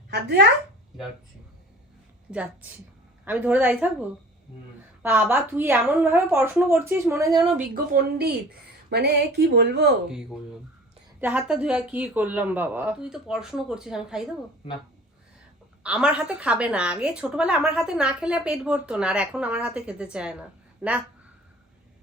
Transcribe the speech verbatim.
হাত ধুয়ে যাচ্ছি যাচ্ছি আমি ধরে দাঁড়িয়ে থাকবো? বাবা তুই এমন ভাবে পড়াশোনা করছিস মনে যেন বিজ্ঞ পণ্ডিত, মানে কি বলবো। কি করলাম? হাতটা ধুয়ে কি করলাম বাবা? তুই তো পড়াশোনা করছিস, আমি খাই দেবো না? আমার হাতে খাবে না। আগে ছোটবেলায় আমার হাতে না খেলে পেট ভরতো না, আর এখন আমার হাতে খেতে চায় না। না